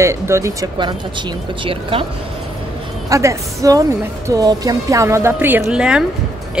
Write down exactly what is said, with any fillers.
dodici e quarantacinque circa. Adesso mi metto pian piano ad aprirle